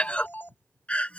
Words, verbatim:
(no speech)